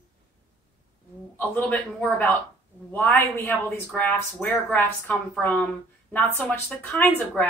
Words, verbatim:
a little bit more about why we have all these graphs, where graphs come from, not so much the kinds of graphs.